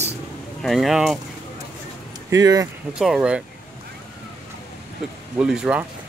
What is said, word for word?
hang out here. It's all right. Look, Willie's Rock.